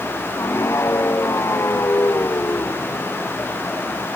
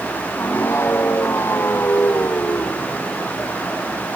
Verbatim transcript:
(no speech)